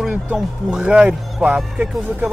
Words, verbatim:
Barulho tão porreiro, pá, porque é que eles acabaram